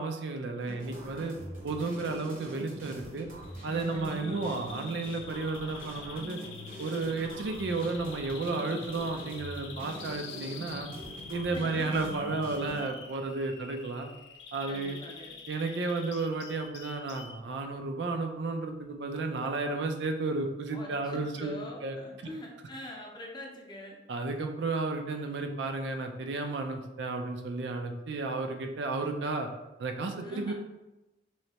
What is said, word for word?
அவசியம் இல்லைல்ல. இன்னைக்கு வந்து போதுங்கிற அளவுக்கு வெளிச்சம் இருக்கு. அதை நம்ம இன்னும் ஆன்லைன்ல பரிவர்த்தனை பண்ணும்போது, ஒரு எச்சரிக்கையோட நம்ம எவ்வளோ அழுத்துறோம் அப்படிங்கிறத பார்த்து அழுத்துனீங்கன்னா, இந்த மாதிரியான பழவெல போறது தடுக்கலாம். அது எனக்கே வந்து ஒரு வாட்டி அப்படிதான் நான் ரூ. நானூறு அனுப்பணுன்றதுக்கு பதிலா ரூ. நாலாயிரம் சேர்த்து ஒரு குசித்து அனுப்பிச்சு அச்சச்சோ! விட்டுட்டேன். அ அப்புறம் என்னாச்சுங்க? அதுக்கப்புறம் அவர்கிட்ட இந்த மாரி பாருங்க நான் தெரியாம அனுப்பிச்சுட்டேன் அப்படின்னு சொல்லி அனுப்பிச்சு, அவர்கிட்ட அவருக்கா அந்த காச திருப்பி